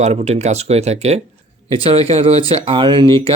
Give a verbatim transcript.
পারপুটিন কাজ করে থাকে। এছাড়াও এখানে রয়েছে আর্নিকা।